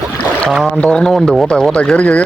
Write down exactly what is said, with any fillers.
ആ തുറന്നുകൊണ്ട് പോട്ടെ പോട്ടെ കയറി